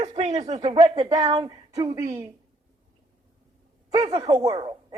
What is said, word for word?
His penis is directed down to the physical world.